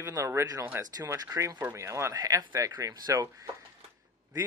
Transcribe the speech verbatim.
Even the original has too much cream for me. I want half that cream. So